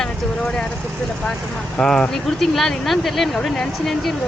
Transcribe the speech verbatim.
ஒரு யாரும் கொடுத்துல பாட்டுமா நீ கொடுத்தீங்களா அது என்னன்னு தெரியல எனக்கு அப்படியே நினைச்சு நினைச்சு